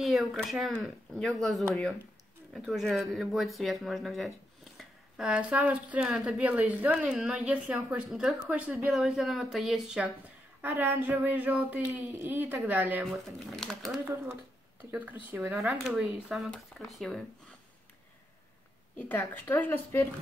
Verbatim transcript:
И украшаем ее глазурью. Это уже любой цвет можно взять. Самый распространенный это белый и зеленый, но если он хочет, не только хочется белого и зеленого, то есть еще оранжевый, желтый и так далее. Вот они, тоже тут вот такие вот красивые, но оранжевый самый красивый. Итак, что же у нас теперь